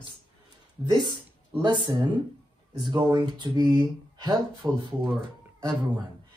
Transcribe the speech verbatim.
This lesson is going to be helpful for everyone.